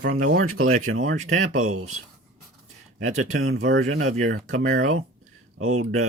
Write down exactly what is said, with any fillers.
From the Orange Collection, Orange Tampos. That's a tuned version of your Camaro. Old uh,